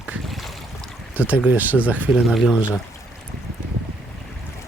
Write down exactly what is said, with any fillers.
Do tego jeszcze za chwilę nawiążę.